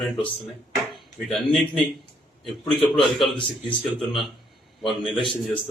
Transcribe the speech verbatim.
వస్తున్నాయి. వీటన్నిటిని ఎప్పటికెప్పుడు అధికారుల దృష్టికి తీసుకెళ్తున్నా వాళ్ళు నిర్లక్ష్యం చేస్తారు.